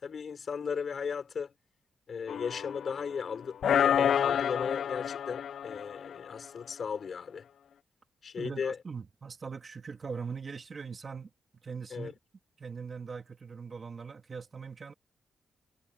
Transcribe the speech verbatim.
tabii insanları ve hayatı, e, yaşamı daha iyi algı, algılamaya gerçekten e, hastalık sağlıyor abi. Bir de Şeyde dostum hastalık şükür kavramını geliştiriyor. İnsan kendisini evet, kendinden daha kötü durumda olanlarla kıyaslama imkanı